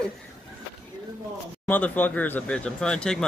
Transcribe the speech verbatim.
Motherfucker is a bitch. I'm trying to take my